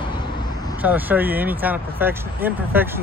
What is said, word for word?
Try to show you any kind of perfection, imperfection